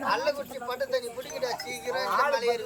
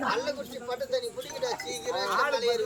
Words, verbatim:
அல்ல குடிச்சு பட்ட தண்ணி பிடிக்கிட்டா சீக்கிரம்